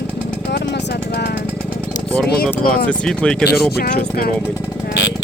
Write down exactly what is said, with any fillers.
Тормоза два. Тормоза два. Це світло, яке не робить щось, не робить.